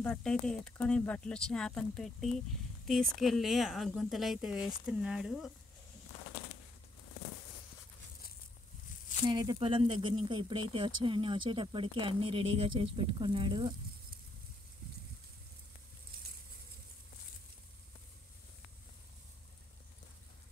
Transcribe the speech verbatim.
బట్ట అయితే ఎత్తుకొని బట్టలు చేపని పెట్టి తీసుకెళ్ళి ఆ గుంతలు అయితే వేస్తున్నాడు. నేనైతే పొలం దగ్గర ఇంకా ఇప్పుడైతే వచ్చానండి. వచ్చేటప్పటికి అన్నీ రెడీగా చేసి పెట్టుకున్నాడు.